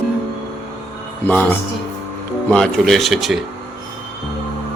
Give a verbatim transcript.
মা মা চলে এসেছে।